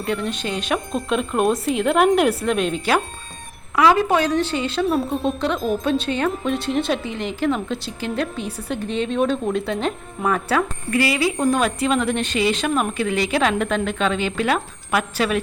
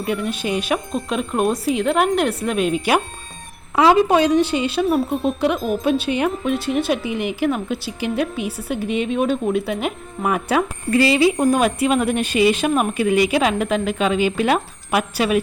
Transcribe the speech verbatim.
കൂട്ടിയതിന് ശേഷം cooker close ചെയ്ത് രണ്ട് വിസിൽ വേവിക്കാം. ആവി പോയതിന് ശേഷം നമുക്ക് കുക്കർ ഓപ്പൺ ചെയ്യാം. ഒരു ചീനച്ചട്ടിയിലേക്ക് നമുക്ക് ചിക്കൻ്റെ പീസസ് ഗ്രേവിയോട് കൂടി തന്നെ മാറ്റാം. ഗ്രേവി ഒന്ന് വറ്റി വന്നതിന് ശേഷം നമുക്കിതിലേക്ക് രണ്ട് തണ്ട് കറിവേപ്പില, പച്ച